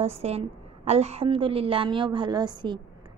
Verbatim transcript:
আছেন? আলহামদুলিল্লাহ, আমিও ভালো আছি।